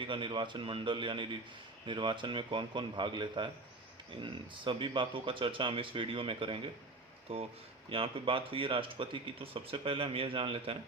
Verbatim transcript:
का निर्वाचन मंडल यानी निर्वाचन में कौन कौन भाग लेता है, इन सभी बातों का चर्चा हम इस वीडियो में करेंगे। तो यहाँ पे बात हुई है राष्ट्रपति की, तो सबसे पहले हम यह जान लेते हैं